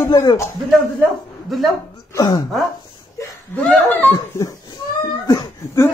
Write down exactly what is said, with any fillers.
दूध ले दो, दूध ले, दूध ले, दूध ले, हाँ, दूध ले, दूध